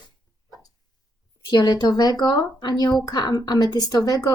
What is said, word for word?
fioletowego aniołka, ametystowego